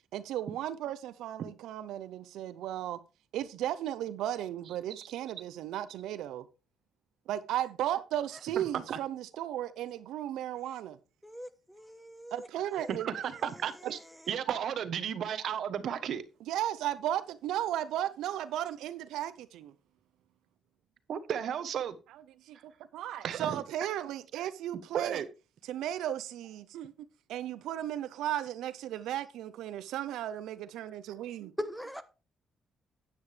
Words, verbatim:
until one person finally commented and said, well, it's definitely budding, but it's cannabis and not tomato. Like, I bought those seeds from the store and it grew marijuana. Apparently. Yeah, but hold on. Did you buy it out of the packet? Yes, I bought the. No, I bought. No, I bought them in the packaging. What the hell? So how did she cook the pot? So apparently, if you plant Wait. tomato seeds and you put them in the closet next to the vacuum cleaner, somehow it'll make it turn into weed.